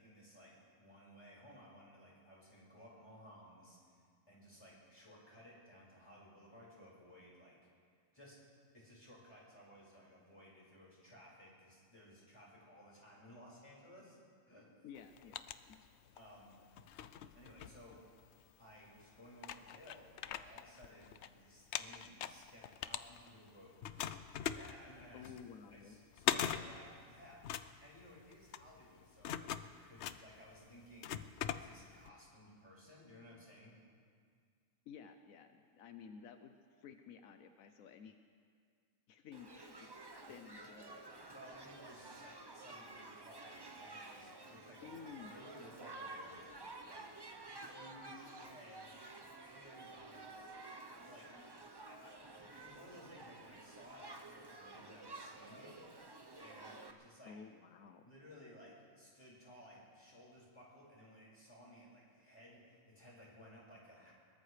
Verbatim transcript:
This like one way home, I wanted to like, I was going to go up Mulholland's and just like shortcut it down to Hollywood Boulevard to avoid like, just, it's a shortcut so I was like avoid if there was traffic, because there was traffic all the time in Los Angeles. Yeah, yeah. Um, anyway, so I was going over the hill and all of a sudden this thing stepped out onto the road. Yeah, oh, we're not good. Yeah, and you know, it is Hollywood, so it was like I was thinking, is this a costumed person? You know what I'm saying? Yeah, yeah. I mean, that would freak me out if I saw anything standing there. Well, it was seven feet tall. Mm. Oh, wow. Literally, like, stood tall, like, shoulders buckled, and then when it saw me, like, head, its head, like, went up like a